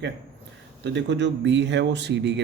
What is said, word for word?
ठीक है। तो देखो जो बी है वो सी डी के